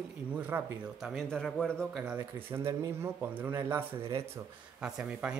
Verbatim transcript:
y muy rápido. También te recuerdo que en la descripción del mismo pondré un enlace directo hacia mi página